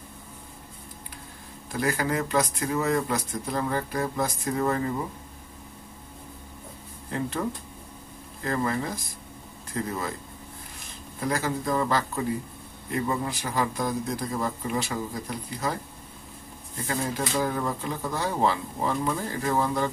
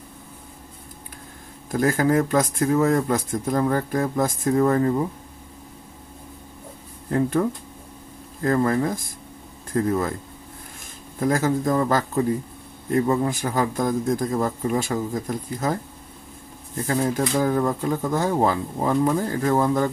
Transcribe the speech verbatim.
তাহলে এখানে plus three Y A plus three, তাহলে আমরা একটা প্লাস থ্রি ওয়াই নিব ইন্টু এ মাইনাস থ্রি ওয়াই। তাহলে এখন যদি আমরা ভাগ করি এই ভগ্নাংশের হর দ্বারা যদি এটাকে ভাগ করি লসাগুকে, তাহলে কি হয়, এখানে এটা দ্বারা ভাগ করলে কত হয় ওয়ান, ওয়ান মানে এটা ওয়ান দ্বারা